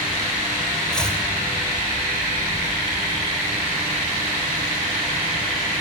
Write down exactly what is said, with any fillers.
(no speech)